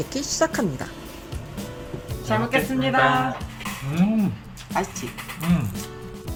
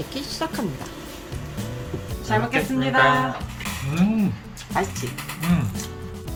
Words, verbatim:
먹기 시작합니다. 잘 먹겠습니다. 음, 맛있지? 음.